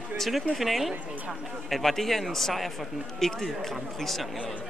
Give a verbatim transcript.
Tillykke med finalen. Var det her en sejr for den ægte Grand Prix-sang eller hvad?